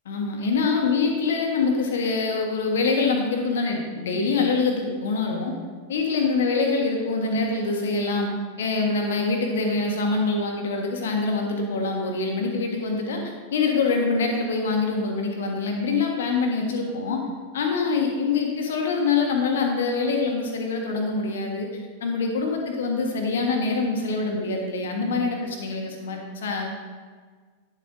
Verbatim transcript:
ஆமா. ஏன்னா வீட்ல நமக்கு ச ஒரு வேலைகள் நமக்கு இருக்கும் தானே. டெய்லியும் அலுவலகத்துக்கு போனாலும், வீட்ல இந்தந்த வேலைகள் இருக்கும். இந்த நேரத்தில இது செய்யலாம். எ நம்ம வீட்டுக்கு தேவையான சாமான்கள் வாங்கிட்டு வரதுக்கு சாயந்தரம் வந்துட்டு போலாம். ஒரு ஏழு மணிக்கு வீட்டுக்கு வந்துட்டா, மீதி இருக்க ஒரு ரெண்டு மணி நேரத்தில போய் வாங்கிட்டு ஒன்பது மணிக்கு வந்துடலாம். இப்படிலாம் பிளான் பண்ணி வச்சிருப்போம். ஆனா, இவங்க இப்படி சொல்றதுனால நம்மளால அந்த வேலைகள வந்து சரிவர தொடங்க முடியாது. நம்முடைய குடும்பத்துக்கு வந்து சரியான நேரம் செலவிட முடியாது இல்லையா? அந்த மாதிரியான பிரச்சனைகள் நீங்க சமா ச